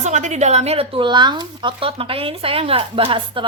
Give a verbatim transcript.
Langsung nanti di dalamnya ada tulang, otot, makanya ini saya nggak bahas terlalu